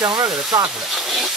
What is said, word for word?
香味儿给它炸出来。